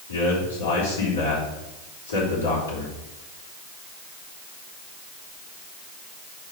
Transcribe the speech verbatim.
Yes, I see that, said the doctor.